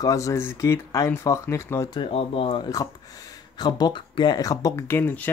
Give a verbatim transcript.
Also es geht einfach nicht, Leute, aber ich hab, ich hab Bock, ich hab Bock gerne in den Chat.